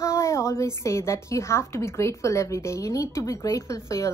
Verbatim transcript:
How I always say that you have to be grateful every day. You need to be grateful for your